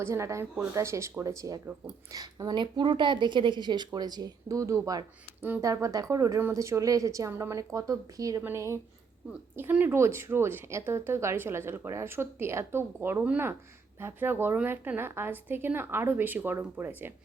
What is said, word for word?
বোঝেনাটা আমি পুরোটা শেষ করেছি, একরকম মানে পুরোটা দেখে দেখে শেষ করেছি দু দুবার। তারপর দেখো রোডের মধ্যে চলে এসেছি আমরা, মানে কত ভিড়, মানে এখানে রোজ রোজ এত এত গাড়ি চলাচল করে। আর সত্যি এত গরম না, ভ্যাপসা গরম একটা না, আজ থেকে না আরও বেশি গরম পড়েছে।